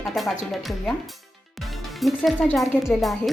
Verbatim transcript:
आता बाजूला ठेवूया. मिक्सरचा जार घेतलेला आहे.